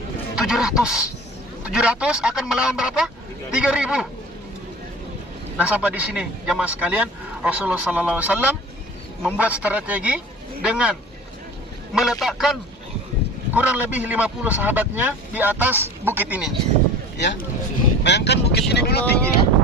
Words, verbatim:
tujuh ratus. tujuh ratus akan melawan berapa? tiga ribu. Nah, sampai di sini jamaah sekalian, Rasulullah sallallahu alaihi wasallam membuat strategi dengan meletakkan kurang lebih lima puluh sahabatnya di atas bukit ini. Ya. Bayangkan bukit ini dulu tinggi ya.